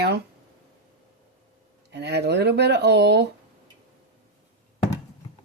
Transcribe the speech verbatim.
and add a little bit of oil.